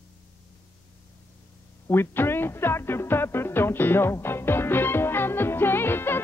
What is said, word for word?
We drink Doctor Pepper, don't you know?